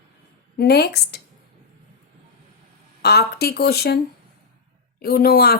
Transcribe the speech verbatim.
Next, Arctic Ocean. You know